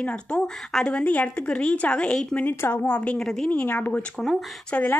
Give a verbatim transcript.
அர்த்தம். அது வந்து எர்த்துக்கு ரீச் ஆக எயிட் மினிட்ஸ் ஆகும் அப்படிங்கிறதையும் நீங்கள் ஞாபகம் வச்சுக்கணும். ஸோ இதெல்லாம்